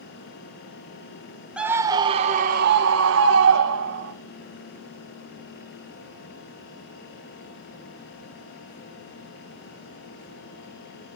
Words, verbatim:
(no speech)